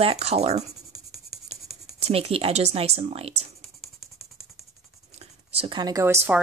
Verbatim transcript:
that color to make the edges nice and light. So kind of go as far